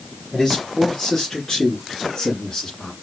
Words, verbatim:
"It is poor sister too," said Missus Pop.